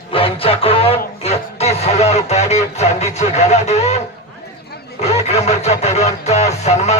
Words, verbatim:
यांच्याकडून एकतीस हजार रुपयांनी चांदीची गदा देऊन एक नंबरच्या पैलवानचा सन्मान